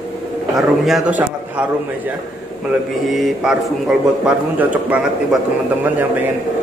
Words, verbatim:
Harumnya tuh sangat harum guys ya, melebihi parfum. Kalau buat parfum cocok banget nih buat teman-teman yang pengen